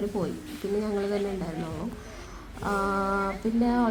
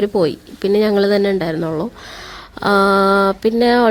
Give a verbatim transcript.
പോയി. പിന്നെ ഞങ്ങൾ തന്നെ ഉണ്ടായിരുന്നുള്ളൂ. പിന്നെ